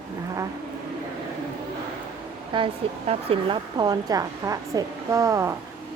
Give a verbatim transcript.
นะคะได้รับสินรับพรจากพระเสร็จก็